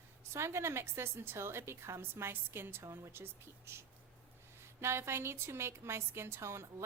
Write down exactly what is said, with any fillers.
So I'm going to mix this until it becomes my skin tone, which is peach. Now if I need to make my skin tone